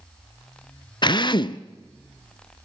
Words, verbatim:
(no speech)